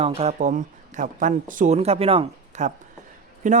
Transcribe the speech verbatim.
น้องครับผมครับวันศูนย์ครับพี่น้องครับพี่น้อง